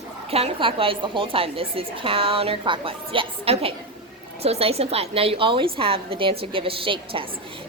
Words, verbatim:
Counterclockwise the whole time. This is counterclockwise. Yes. Okay. So it's nice and flat. Now you always have the dancer give a shake test.